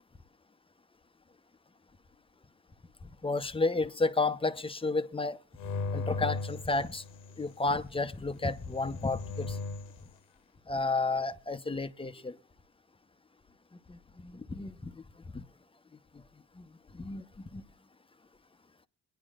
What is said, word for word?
Mostly, it's a complex issue with my interconnection facts. You can't just look at one part. It's uh, isolation.